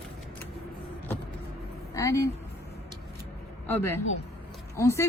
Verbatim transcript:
allez. Oh ben, bon. On sait